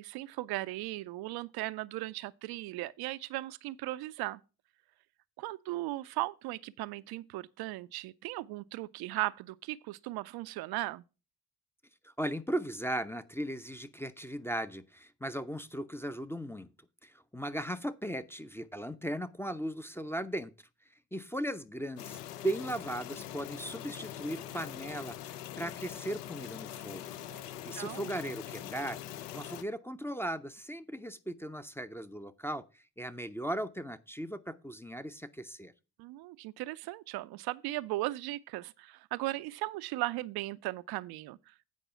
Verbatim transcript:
sem fogareiro ou lanterna durante a trilha, e aí tivemos que improvisar. Quando falta um equipamento importante, tem algum truque rápido que costuma funcionar? Olha, improvisar na trilha exige criatividade, mas alguns truques ajudam muito. Uma garrafa P E T vira lanterna com a luz do celular dentro. E folhas grandes, bem lavadas, podem substituir panela para aquecer comida no fogo. E se o Legal. fogareiro quebrar, uma fogueira controlada, sempre respeitando as regras do local, é a melhor alternativa para cozinhar e se aquecer. Hum, que interessante, ó, não sabia, boas dicas. Agora, e se a mochila arrebenta no caminho?